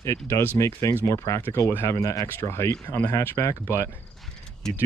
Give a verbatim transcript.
it does make things more practical with having that extra height on the hatchback, but